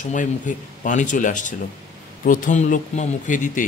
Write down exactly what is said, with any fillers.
সময় মুখে পানি চলে আসছিল। প্রথম লোকমা মুখে দিতেই